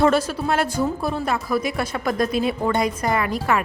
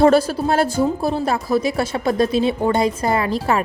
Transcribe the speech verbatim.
थोडंसं तुम्हाला झूम करून दाखवते कशा पद्धतीने ओढायचं आहे आणि काढायचं